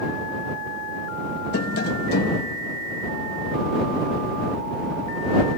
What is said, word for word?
(no speech)